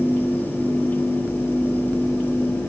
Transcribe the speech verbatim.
(no speech)